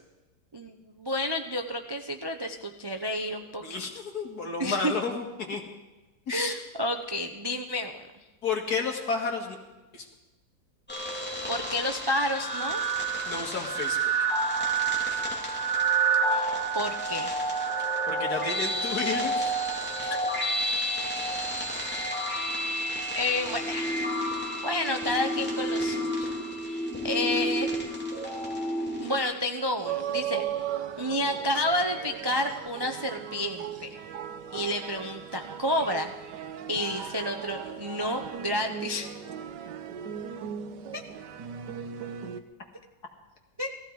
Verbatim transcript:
Mm, Bueno, yo creo que sí, pero te escuché reír un poquito. Por lo malo. Ok, dime uno. ¿Por qué los pájaros no, ¿Por qué los pájaros no? no usan Facebook? ¿Por qué? Porque ya tienen Twitter. Eh, bueno, bueno, cada quien con lo suyo. Eh, bueno, tengo uno. Dice, me acaba de picar una serpiente. Y le pregunta, ¿cobra? Y dice el otro, no, gratis.